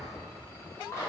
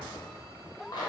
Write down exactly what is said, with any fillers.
(no speech)